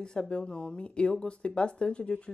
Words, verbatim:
saber o nome. Eu gostei bastante de utilizar